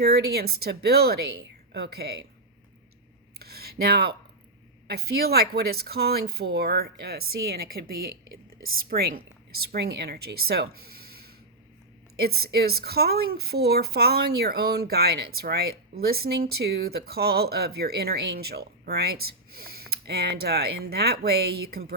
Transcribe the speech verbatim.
security and stability. Okay. Now, I feel like what it's calling for, uh, see, and it could be spring, spring energy. So it's is calling for following your own guidance, right? Listening to the call of your inner angel, right? And uh, in that way, you can bring